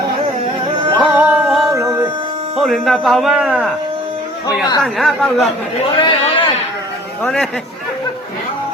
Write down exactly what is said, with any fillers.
好了喂，好人那包嘛，哎呀，当然包了，好嘞好嘞，好嘞。